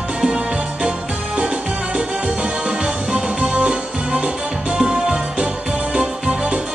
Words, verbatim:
(no speech)